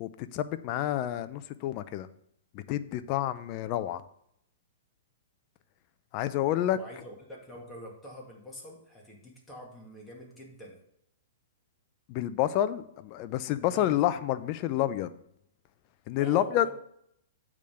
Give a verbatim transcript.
وبتتسبك معاه نص تومة كده، بتدي طعم روعة. عايز اقول وعايز لك، اقول لك لو جربتها بالبصل هتديك طعم جامد جدا. بالبصل، بس البصل الاحمر مش الابيض، ان اه الابيض. اه.